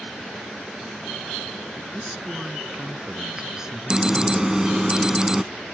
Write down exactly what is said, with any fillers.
This quiet confidence suggests